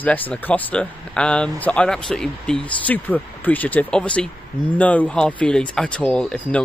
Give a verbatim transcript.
less than a Costa, um, so I'd absolutely be super appreciative. Obviously, no hard feelings at all if no